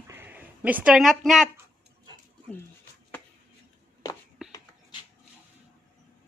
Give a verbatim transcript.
Mister Ngat-Ngat.